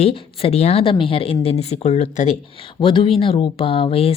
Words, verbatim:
ಸರಿಯಾದ ಮೆಹರ್ ಎಂದೆನಿಸಿಕೊಳ್ಳುತ್ತದೆ. ವಧುವಿನ ರೂಪ, ವಯಸ್ಸು